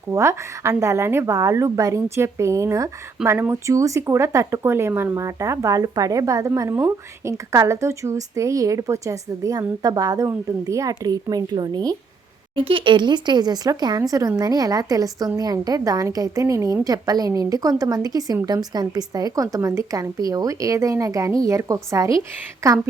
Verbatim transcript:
ఎక్కువ అండ్ అలానే వాళ్ళు భరించే పెయిన్ మనము చూసి కూడా తట్టుకోలేమన్నమాట. వాళ్ళు పడే బాధ మనము ఇంకా కళ్ళతో చూస్తే ఏడుపు వచ్చేస్తుంది, అంత బాధ ఉంటుంది ఆ ట్రీట్మెంట్లోని. దానికి ఎర్లీ స్టేజెస్లో క్యాన్సర్ ఉందని ఎలా తెలుస్తుంది అంటే దానికైతే నేనేం చెప్పలేనండి. కొంతమందికి సిమ్టమ్స్ కనిపిస్తాయి, కొంతమందికి కనిపించవు. ఏదైనా కానీ ఇయర్కి ఒకసారి కంప్లీట్